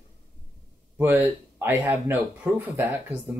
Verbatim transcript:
But I have no proof of that because the